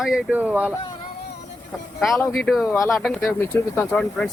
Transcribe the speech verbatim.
ఇటు వాళ్ళ కాలువకి ఇటు వాళ్ళ అడ్డం మీకు చూపిస్తాను చూడండి ఫ్రెండ్స్.